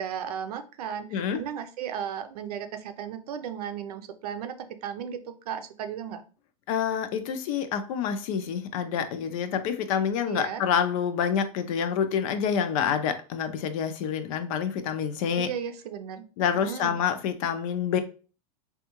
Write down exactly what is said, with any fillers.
eee, makan. Mhm. Pernah nggak sih, eee, menjaga kesehatan itu dengan minum suplemen atau vitamin gitu, Kak? Suka juga nggak? Eee, itu sih aku masih sih ada gitu ya, tapi vitaminnya nggak Iya? terlalu banyak gitu, yang rutin aja yang nggak ada, nggak bisa dihasilin kan, paling vitamin C, Iya iya sih bener, terus mhm. sama vitamin B.